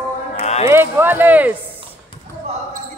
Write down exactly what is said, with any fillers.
Nice. Hey, Wallace!